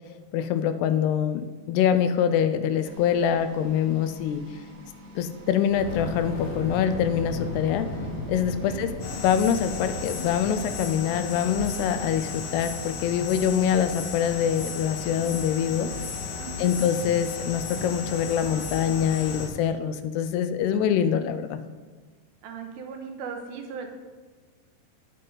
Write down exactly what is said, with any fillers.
Por ejemplo, cuando llega mi hijo de de la escuela, comemos y, pues, termino de trabajar un poco, ¿no? Él termina su tarea, es después es vámonos al parque, vámonos a caminar, vámonos a a disfrutar, porque vivo yo muy a las afueras de de la ciudad donde vivo, entonces nos toca mucho ver la montaña y los cerros, entonces es es muy lindo, la verdad. Ay, qué bonito. Sí, sobre